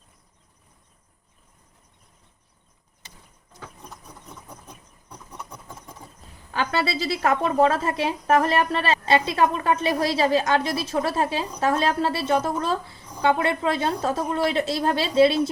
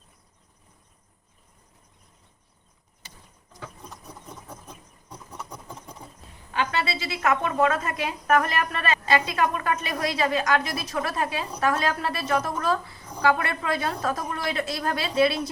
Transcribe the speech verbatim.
আপনাদের যদি কাপড় বড় থাকে তাহলে আপনারা একটি কাপড় কাটলে হয়ে যাবে, আর যদি ছোট থাকে তাহলে আপনাদের যতগুলো কাপড়ের প্রয়োজন ততগুলো এইভাবে দেড় ইঞ্চি